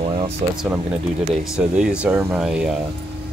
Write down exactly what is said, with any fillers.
Well, so that's what I'm going to do today. So these are my uh,